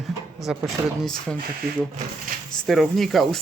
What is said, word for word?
za pośrednictwem takiego sterownika